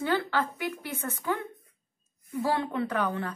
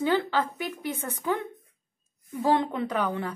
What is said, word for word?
नीन अत पित पीसस कुन बोन कुन त्राउन।